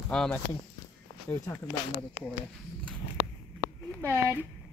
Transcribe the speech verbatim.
Um, I think they were talking about another quarter. Hey, buddy.